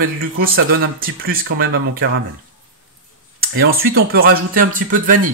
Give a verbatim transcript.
Le glucose, ça donne un petit plus quand même à mon caramel. Et ensuite, on peut rajouter un petit peu de vanille.